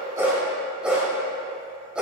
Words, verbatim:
(no speech)